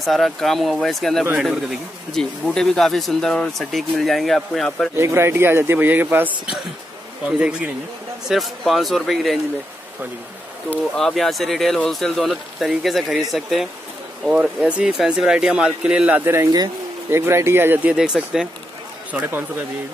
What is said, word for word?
सारा काम हुआ हुआ है इसके अंदर। बूटे जी बूटे भी काफी सुंदर और सटीक मिल जाएंगे आपको यहाँ पर। एक वैरायटी आ जाती है भैया के पास सिर्फ पाँच सौ रुपए की रेंज में, तो आप यहाँ से रिटेल होलसेल दोनों तरीके से खरीद सकते हैं। और ऐसी फैंसी वैरायटी हम आपके लिए लाते रहेंगे। एक वैरायटी आ जाती है, देख सकते हैं साढ़े पाँच सौ का भी